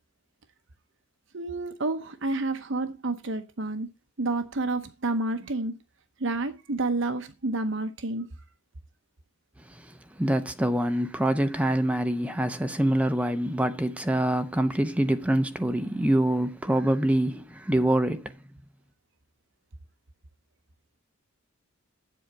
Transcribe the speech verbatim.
Hmm, oh, I have heard of that one. The author of The Martin, right? The Love, The Martin. That's the one. Project Hail Mary has a similar vibe, but it's a completely different story. You'll probably devour it.